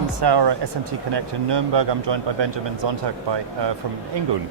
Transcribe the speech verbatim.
Sarah, S M T Connect in Nuremberg. I'm joined by Benjamin Sonntag by, uh, from Ingun.